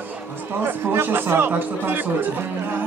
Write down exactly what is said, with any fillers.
Осталось полчаса, так что танцуйте.